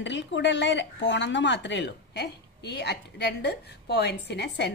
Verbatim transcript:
സെന്ററിൽ കൂടെ ഉള്ള പോണെന്ന് മാത്രമേ ഉള്ളൂ. ഏ ഈ രണ്ട് പോയിന്റ്സിനെ